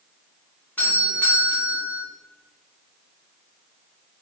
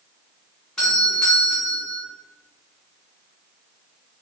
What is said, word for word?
(no speech)